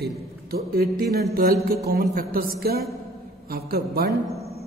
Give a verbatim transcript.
तो अठारह and twelve के कॉमन फैक्टर्स क्या आपका वन